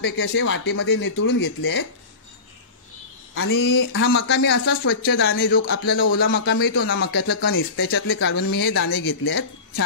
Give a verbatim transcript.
पैकी असे वाटीमध्ये नितळून घेतले. आणि हा मका मी असा स्वच्छ दाणे, जो आपल्याला ओला मका मिळतो ना मक्याचं कणीस, त्याच्यातले काढून मी हे दाणे घेतले आहेत.